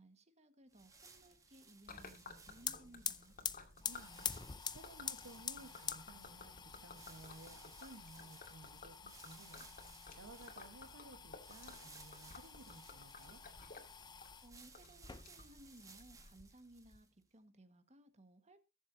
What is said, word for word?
시각을 더 폭넓게 이해하는 데 도움이 됩니다. 사진 활동이 감상과 일상생활을 어떤 영향을 주는지도 궁금해요. 대화가 더 활발해질까 아니면 흐름이 좀 있을까요? 어, 최근 사진을 하면요, 감상이나 비평 대화가 더 활,